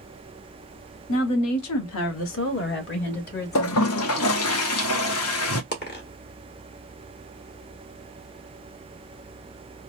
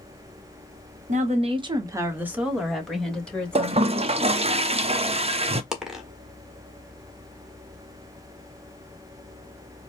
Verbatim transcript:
Now the nature and power of the soul are apprehended through its own.